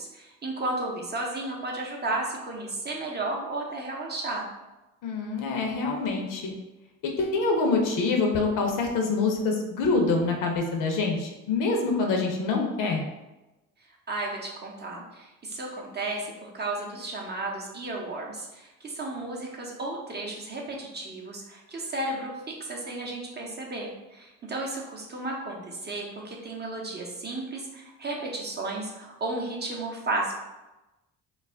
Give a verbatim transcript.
Enquanto ouvir sozinho pode ajudar a se conhecer melhor ou até relaxar. Hum, é, realmente. E tem algum motivo pelo qual certas músicas grudam na cabeça da gente, mesmo quando a gente não quer? Ah, eu vou te contar. Isso acontece por causa dos chamados earworms, que são músicas ou trechos repetitivos que o cérebro fixa sem a gente perceber. Então, isso costuma acontecer porque tem melodias simples, repetições ou um ritmo fácil.